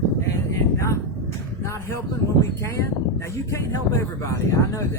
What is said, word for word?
and, and not not helping when we can. Now, you can't help everybody. I know that.